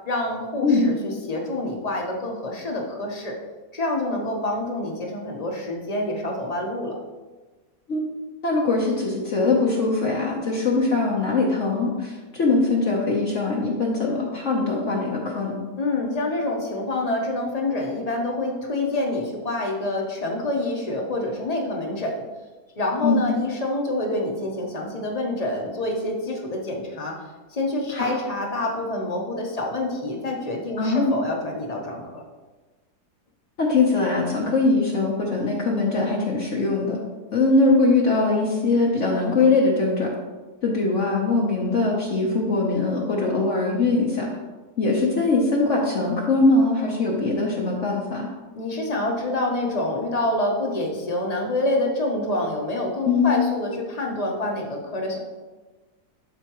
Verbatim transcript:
让护士去协助你挂一个更合适的科室，这样就能够帮助你节省很多时间，也少走弯路了。嗯，那如果是只是觉得不舒服呀，就说不上哪里疼，智能分诊和医生啊，一般怎么判断挂哪个科呢？嗯，像这种情况呢，智能分诊一般都会推荐你去挂一个全科医学或者是内科门诊，然后呢，嗯，医生就会对你进行详细的问诊，做一些基础的检查，先去筛好查大部分模糊的小问题，再决定是否啊。要转你到专科。那听起来啊，全科医生或者内科门诊还挺实用的。嗯，那如果遇到了一些比较难归类的症状，就比如啊，莫名的皮肤过敏，或者偶尔晕一下，也是建议先挂全科吗？还是有别的什么办法？你是想要知道那种遇到了不典型难归类的症状，有没有更快速嗯，的去判断挂哪个科的